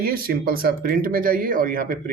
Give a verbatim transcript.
ये सिंपल सा प्रिंट में जाइए और यहाँ पे